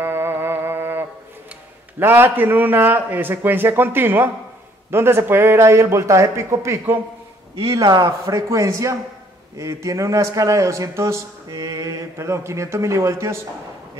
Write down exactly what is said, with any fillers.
La tiene una eh, secuencia continua, donde se puede ver ahí el voltaje pico pico y la frecuencia. Eh, tiene una escala de doscientos, eh, perdón, quinientos milivoltios